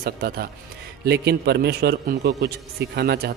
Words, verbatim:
सकता था, लेकिन परमेश्वर उनको कुछ सिखाना चाहता